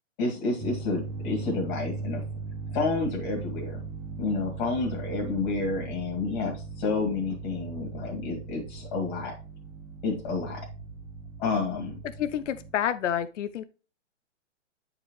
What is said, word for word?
It's it's it's a it's a device, and the phones are everywhere. You know, phones are everywhere, and we have so many things. Like it, it's a lot. It's a lot. Um, But do you think it's bad though? Like, do you think